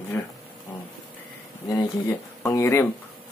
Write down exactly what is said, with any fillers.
hmm. Ini nih kayak pengirim